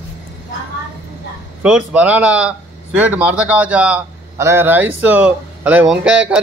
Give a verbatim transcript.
Fruits banana, sweet మడత కాజా, అలాగే rice, అలాగే వంకాయ కర్రీ.